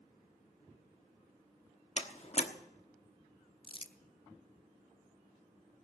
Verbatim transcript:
(no speech)